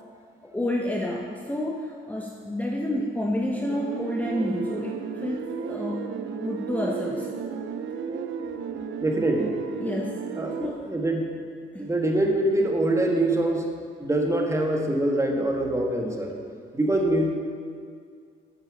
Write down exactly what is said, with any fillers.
old era. So uh, that is a combination of old and new. So it feels uh, good to ourselves. Definitely. Yes. Uh, the, the debate between old and new songs does not have a single right or a wrong answer because mu-